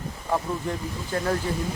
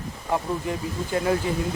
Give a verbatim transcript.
આપણું જે બીજું ચેનલ છે હિન્દી